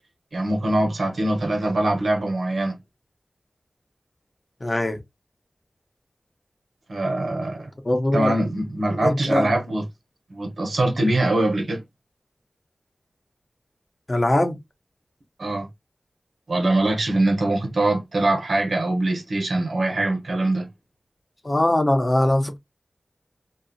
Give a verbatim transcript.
يعني ممكن اقعد ساعتين وثلاثة بلعب لعبة معينة. ايوه. ف طب طبعا ما انت لعبتش ألعاب وات- واتأثرت بيها أوي قبل كده. العاب. اه، ولا مالكش في إن أنت ممكن تقعد تلعب حاجة أو بلاي ستيشن أو أي حاجة من الكلام ده؟ اه انا انا